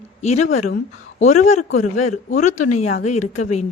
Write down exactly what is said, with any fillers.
இருவரும் ஒருவருக்கொருவர் உறுதுணையாக இருக்க வேண்டும்.